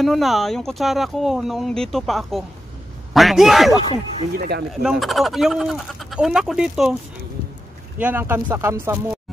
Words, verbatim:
Ano na, yung kutsara ko nung dito pa ako. Anong dito pa ako? Yung ginagamit mo. Nung, oh, yung una ko dito. Yan ang kamsa-kamsa mo.